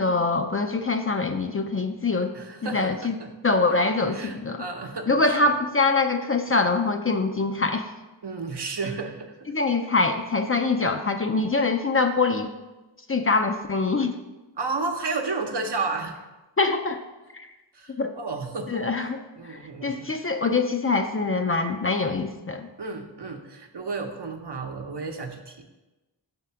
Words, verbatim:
呃，不用去看下面，你就可以自由自在的去走来走去的。如果他不加那个特效的话，会更精彩。嗯，是，就是你踩踩上一脚，它就你就能听到玻璃碎渣的声音。哦，还有这种特效啊？哦，是的，嗯就是其实我觉得其实还是蛮蛮有意思的。嗯嗯，如果有空的话，我我也想去听。